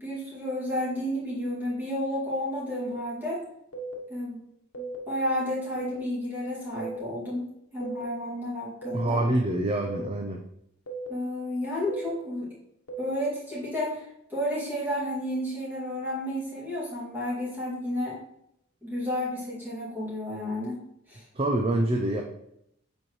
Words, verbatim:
bir sürü özelliğini biliyorum ve biyolog olmadığım halde e, bayağı detaylı bilgilere sahip oldum. Hem hayvanlar hakkında. Haliyle yani aynen. Ee, Yani çok öğretici. Bir de böyle şeyler, hani yeni şeyler öğrenmeyi seviyorsam belgesel yine güzel bir seçenek oluyor yani. Tabii bence de ya.